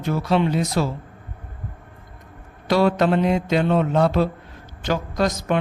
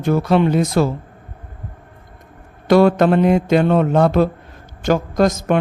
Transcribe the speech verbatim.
જોખમ લેશો તો તમને તેનો લાભ ચોક્કસપણે